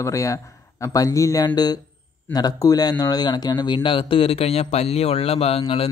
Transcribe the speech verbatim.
പറയുക പല്ലില്ലാണ്ട് നടക്കൂല എന്നുള്ളത് കണക്കിനാണ്. വീടിൻ്റെ അകത്ത് കയറി കഴിഞ്ഞാൽ പല്ലിയുള്ള ഭാഗങ്ങൾ